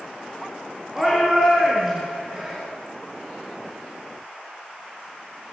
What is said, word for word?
(no speech)